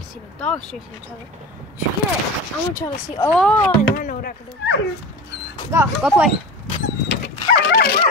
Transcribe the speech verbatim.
See the dogs chasing each other. Shit, I'm gonna try to see. Oh, and I know what I can do. Go, go play.